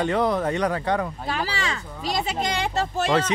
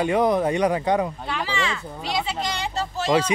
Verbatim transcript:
Salió, ahí la arrancaron. Cama, fíjese que estos pollos...